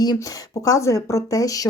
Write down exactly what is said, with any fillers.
І показує про те, що